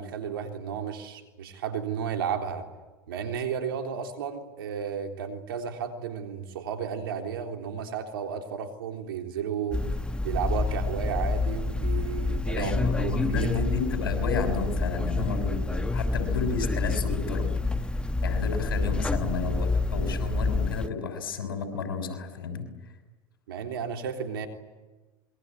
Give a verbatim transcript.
بيخلي الواحد ان هو مش مش حابب ان هو يلعبها، مع ان هي رياضة اصلا. آه، كان كذا حد من صحابي قال لي عليها، وان هم ساعات في اوقات فراغهم بينزلوا بيلعبوها كهواية عادي، هي بيديها عشان عايزين الناس دي تبقى هواية عندهم فعلا، ان هم حتى دول بيستلذوا بالضرب. يعني دول بتخليهم مثلا لما يبقوا أو شو مرة وكده بيبقوا حاسس إن هم اتمرنوا صح، فاهمني؟ مع اني انا شايف ان